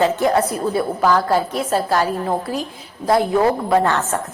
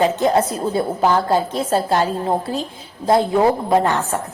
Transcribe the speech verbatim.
ਕਰਕੇ ਅਸੀਂ ਉਹਦੇ ਉਪਾਅ ਕਰਕੇ ਸਰਕਾਰੀ ਨੌਕਰੀ ਦਾ ਯੋਗ ਬਣਾ ਸਕਦੇ।